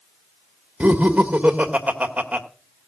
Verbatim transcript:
(no speech)